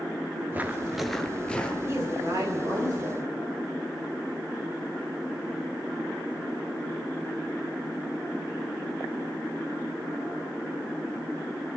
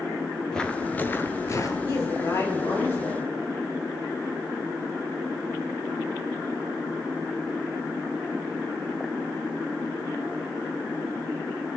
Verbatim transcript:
He is the guy who owns them.